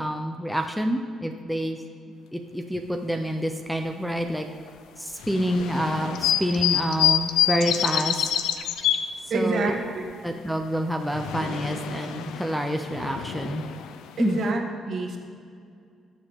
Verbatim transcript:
um, reaction if they if, if you put them in this kind of ride, like spinning uh, spinning uh, very fast. So Exactly. that dog will have a funniest and hilarious reaction. Exactly.